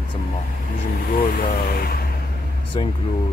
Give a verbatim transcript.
تما نجم نقول سانكلو